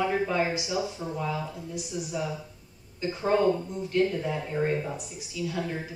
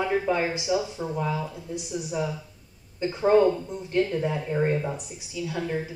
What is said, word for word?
wandered by herself for a while, and this is uh, the crow moved into that area about sixteen hundred